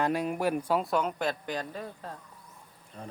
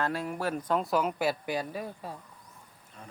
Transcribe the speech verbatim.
หนึ่งเบิ้ลสองสองแปดแปดเด้อค่ะ